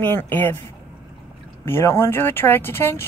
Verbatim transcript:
I mean, if you don't want to attract attention,